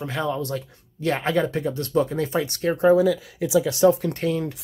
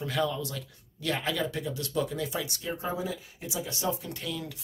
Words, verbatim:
from hell, I was like, yeah, I got to pick up this book. And they fight Scarecrow in it. It's like a self-contained